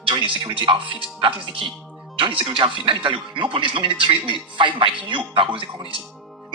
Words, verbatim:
Join the security outfit. That is the key. Join the security outfit. Let me tell you, no police, no military will fight like you that owns the community.